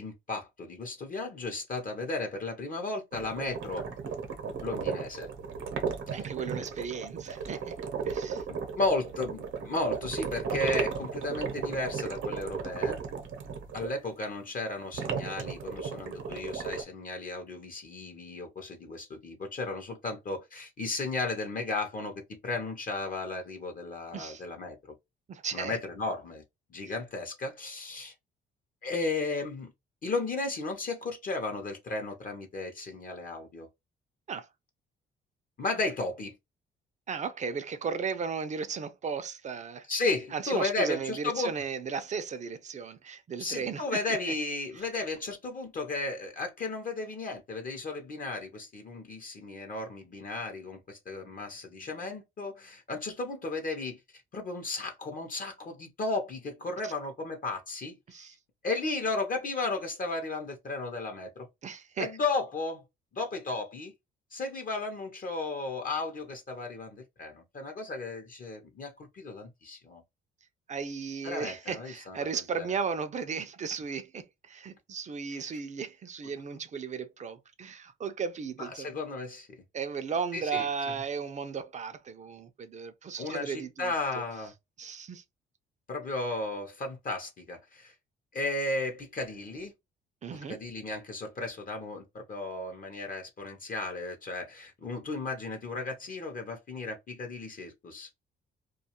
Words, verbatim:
L'impatto di questo viaggio è stata vedere per la prima volta la metro londinese. Anche quello è un'esperienza. Molto, molto sì, perché è completamente diversa da quelle europee. All'epoca non c'erano segnali, quando sono andato io, sai, segnali audiovisivi o cose di questo tipo. C'erano soltanto il segnale del megafono che ti preannunciava l'arrivo della della metro. Una metro Certo. enorme, gigantesca. Ehm, i londinesi non si accorgevano del treno tramite il segnale audio Ah. ma dai topi. Ah, okay, perché correvano in direzione opposta. Sì, Anzi tu no, vedevi a un scusami, in certo punto direzione della stessa direzione del Sì, treno. tu vedevi vedevi a un certo punto che a che non vedevi niente, vedevi solo i binari, questi lunghissimi, enormi binari con queste masse di cemento. A un certo punto vedevi proprio un sacco, ma un sacco di topi che correvano come pazzi e lì loro capivano che stava arrivando il treno della metro. E dopo dopo i topi seguiva l'annuncio audio che stava arrivando il treno. È una cosa che dice mi ha colpito tantissimo. Hai Veramente, mai vista una cosa del genere. risparmiavano praticamente sui sui sugli sugli annunci quelli veri e propri. Ho capito, ho Ma capi secondo me sì. eh beh, Sì, sì, Londra sì. è un mondo a parte comunque, dove può Una succedere di tutto. città proprio fantastica. E Piccadilly Mh-mh. Piccadilly mi ha anche sorpreso da mo proprio in maniera esponenziale, cioè un tu immaginati un ragazzino che va a finire a Piccadilly Circus.